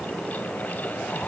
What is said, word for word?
(no speech)